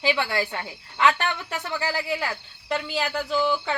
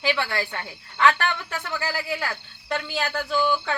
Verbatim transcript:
हे बघायचं आहे. आता तसं बघायला गेलात तर मी आता जो